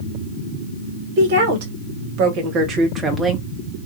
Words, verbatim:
"Speak out," broke in Gertrude, trembling.